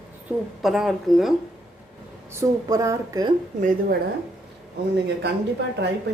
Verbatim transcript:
சூப்பராக இருக்குங்க, சூப்பராக இருக்குது மெதுவடை. அவங்க நீங்கள் கண்டிப்பாக ட்ரை பண்ணி